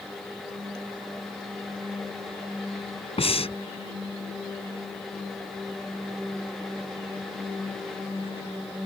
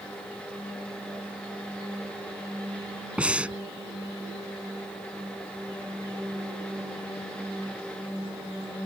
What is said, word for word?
(no speech)